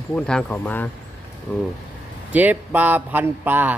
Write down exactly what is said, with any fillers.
พูนทางเข้ามาอืมเจ็บปลาพันปลา